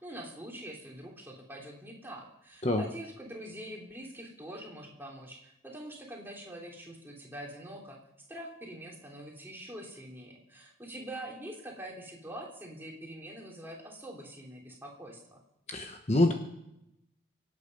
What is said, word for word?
Ну, на случай, если вдруг что-то пойдет не так. Так. Поддержка друзей или близких тоже может помочь, потому что когда человек чувствует себя одиноко, страх перемен становится еще сильнее. У тебя есть какая-то ситуация, где перемены вызывают особо сильное беспокойство? Ну